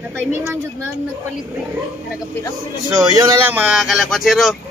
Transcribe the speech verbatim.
Natimingan jud na nagpalibre. Nagapil ako. So, yun na lang mga kalakwatsero.